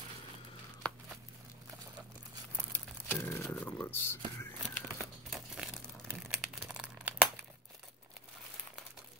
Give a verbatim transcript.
And let's see.